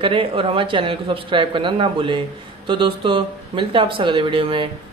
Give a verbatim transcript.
करें और हमारे चैनल को सब्सक्राइब करना ना भूलें। तो दोस्तों मिलते हैं आपसे अगले वीडियो में।